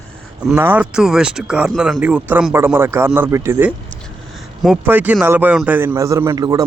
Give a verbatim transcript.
North west corner అండి, ఉత్తరం పడమర కార్నర్ బిట్ ఇది. ముప్పైకి నలభై ఉంటాయి దీని మెజర్మెంట్లు కూడా.